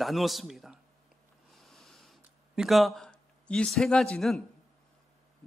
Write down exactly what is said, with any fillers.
나누었습니다. 그러니까 이 세 가지는